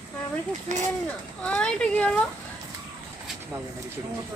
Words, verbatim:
আমরা কি ফ্রি না আইটা গেল বাবা নাকি